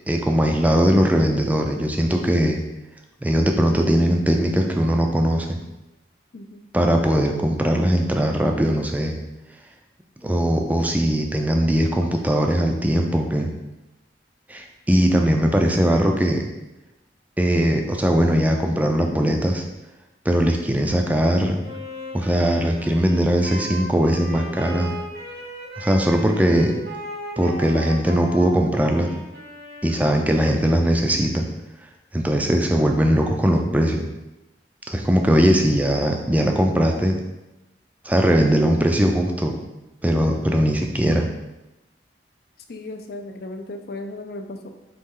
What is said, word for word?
eh, como aislado de los revendedores. Yo siento que ellos de pronto tienen técnicas que uno no conoce para poder comprar las entradas rápido, no sé. O, o si tengan diez computadores al tiempo, ¿qué? Y también me parece barro que, eh, o sea, bueno, ya compraron las boletas, pero les quieren sacar, o sea, las quieren vender a veces cinco veces más caras. O sea, solo porque, porque la gente no pudo comprarlas y saben que la gente las necesita. Entonces se, se vuelven locos con los precios. Entonces como que, oye, si ya, ya la compraste, o sea, revendela a un precio justo, pero, pero ni siquiera. Sí, o sea, realmente fue lo que me pasó.